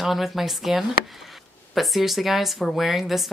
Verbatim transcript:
on with my skin. But seriously guys, for wearing this